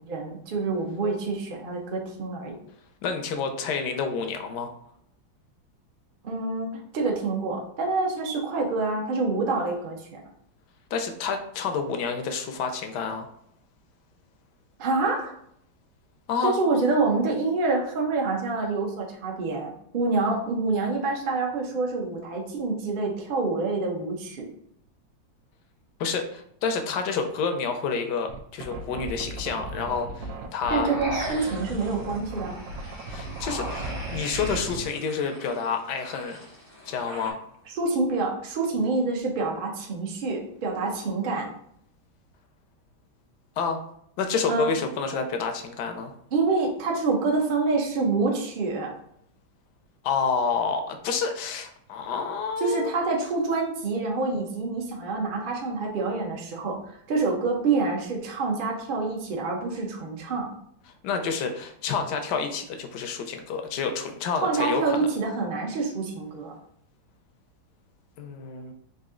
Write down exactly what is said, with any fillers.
人，就是我不会去选他的歌听而已。那你听过蔡依林的《舞娘》吗？嗯，这个听过，但它它是快歌啊，它是舞蹈类歌曲啊。但是她唱的《舞娘》也在抒发情感啊。啊？但是我觉得我们对音乐的分类好像有所差别。舞娘，舞娘一般是大家会说是舞台竞技类、跳舞类的舞曲。不是，但是她这首歌描绘了一个就是舞女的形象，然后她。对，这跟抒情是没有关系的。就是你说的抒情一定是表达爱恨，这样吗？抒情表抒情的意思是表达情绪，表达情感。啊，那这首歌为什么不能说它表达情感呢？因为它这首歌的分类是舞曲。哦，不是，哦，就是他在出专辑，然后以及你想要拿它上台表演的时候，这首歌必然是唱加跳一起的，而不是纯唱。那就是唱加跳一起的就不是抒情歌，只有纯唱的才有可能。唱加跳一起的很难是抒情歌。嗯，